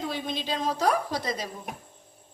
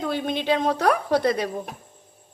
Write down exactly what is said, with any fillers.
দুই মিনিটের মতো হতে দেব।